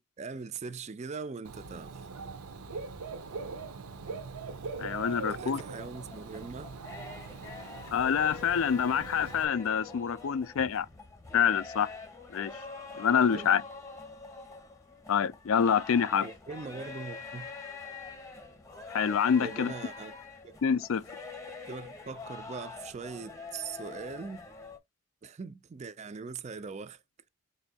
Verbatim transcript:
اعمل سيرش كده وانت تعرف. حيوان كان الراكون. في حيوان اسمه الرمة. اه لا فعلا ده معاك حق، فعلا ده اسمه راكون شائع. فعلا صح. ماشي، يبقى انا اللي مش عارف. طيب يلا اعطيني حرف. الرمة برضه. حلو، عندك طيب كده انا اتنين صفر. قلت لك فكر بقى في شوية سؤال. ده يعني بص هيدوخك.